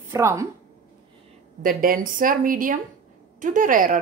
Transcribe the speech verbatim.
from the denser medium to the rarer